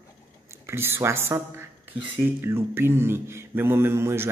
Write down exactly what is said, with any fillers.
plus soixante qui c'est loupine ni. Mais moi-même, moi, je